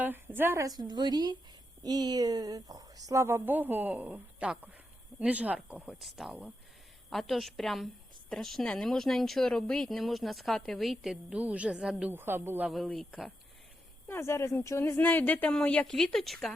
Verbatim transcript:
Зараз в дворі і, слава Богу, так, не жарко хоч стало. А то ж прям страшне, не можна нічого робити, не можна з хати вийти, дуже задуха була велика. А зараз нічого, не знаю, де там моя квіточка.